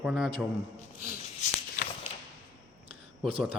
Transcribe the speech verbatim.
ก็น่าชมบทสวด